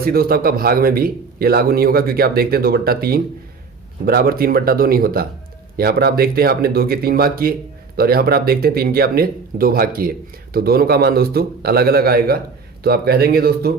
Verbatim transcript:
इसी दोस्तों आपका भाग में भी ये लागू नहीं होगा, क्योंकि आप देखते हैं दो बट्टा तीन बराबर तीन बट्टा दो नहीं होता। यहाँ पर आप देखते हैं आपने दो के तीन भाग किए, तो यहाँ पर आप देखते हैं तीन के आपने दो भाग किए, तो दोनों का मान दोस्तों अलग अलग आएगा। तो आप कह देंगे दोस्तों